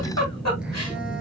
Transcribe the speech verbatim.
(no speech)